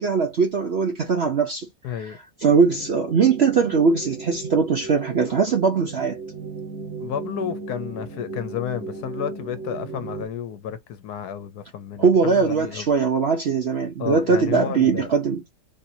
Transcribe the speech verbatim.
على تويتر هو اللي كتبها بنفسه. ايوه فويجز آه، مين تاني طيب غير ويجز اللي تحس انت برضه مش فاهم حاجات؟ حاسس بابلو ساعات. بابلو كان في... كان زمان، بس انا دلوقتي بقيت افهم اغانيه وبركز معاه قوي، بفهم منها هو بفهم غير اغانيه دلوقتي قوي. شويه، هو ما عادش زي زمان، اه دلوقتي دلوقتي يعني بقى هو بي- ال... بيقدم.